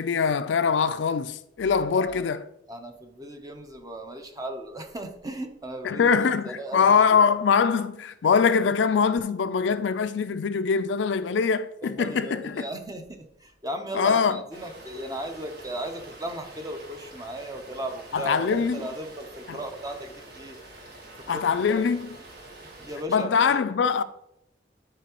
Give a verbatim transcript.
الدنيا طايره معاك خالص، ايه الاخبار كده؟ انا في الفيديو جيمز ب- ماليش حل. انا في الفيديو جيمز زهقان جدا. ما مهندس، بقول لك اذا كان مهندس البرمجيات ما يبقاش ليه في الفيديو جيمز، انا اللي هيبقى ليا. امال يبقى مين يعني؟ يا عم يلا، احنا اه عايزينك، انا عايزك عايزك تتلمح كده وتخش معايا وتلعب وبتاع، ولا انت اللي هتعلمني هتفضل في القراءة بتاعتك دي كتير في الكتب يعني؟ هتعلمني. يا ما باشا انت عارف بقى.